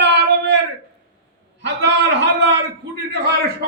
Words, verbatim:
আলমের হাজার হাজার কোটি টাকার